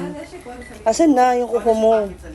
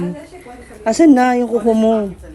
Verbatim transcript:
Asan na yung kuko mo?